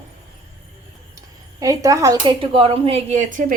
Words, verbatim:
এই তো হালকা একটু গরম হয়ে গিয়েছে।